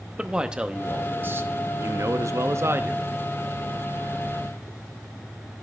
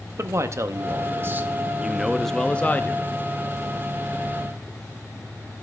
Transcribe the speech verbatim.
But why tell you all this? You know it as well as I do.